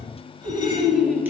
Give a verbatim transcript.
(no speech)